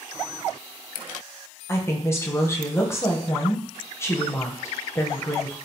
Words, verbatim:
I think Mister Wilshire looks like one, she remarked, very gravely.